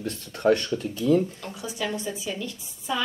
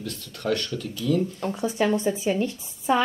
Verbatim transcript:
bis zu drei Schritte gehen. Und Christian muss jetzt hier nichts zahlen.